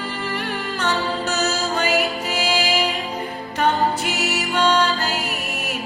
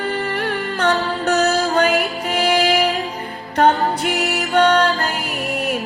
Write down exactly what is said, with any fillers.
அன்பு வைத்தே தம் ஜீவனை